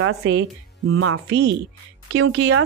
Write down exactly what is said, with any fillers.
से माफ़ी, क्योंकि